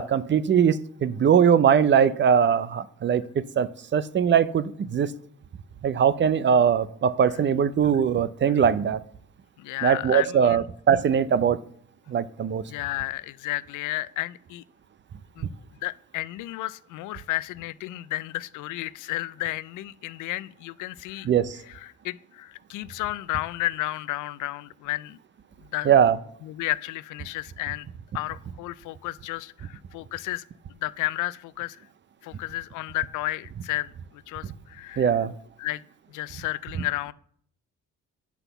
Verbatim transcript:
Completely is it blow your mind like uh, like it's a, such thing like could exist, like how can uh, a person able to uh, think like that. That Yeah, I was uh, mean, fascinate about like the most. yeah, exactly. uh, And e- m- the ending was more fascinating than the story itself. The ending, in the end, you can see Yes. it keeps on round and round, round, round when the Yeah. movie actually finishes, and our whole focus just focuses, the camera's focus focuses on the toy itself, which was Yeah. like just circling around.